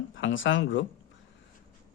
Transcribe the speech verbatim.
function group